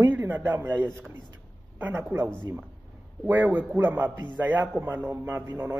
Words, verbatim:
mwili na damu ya Yesu Kristo. Anakula uzima. Wewe kula mapiza yako, mano, mavinono